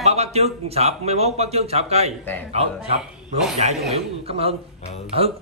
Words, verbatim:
Bác bắt trước sợp, mai mốt bắt trước sợp cây. Ồ, sợp, mai mốt dạy cho Nguyễn cảm ơn. Ừ.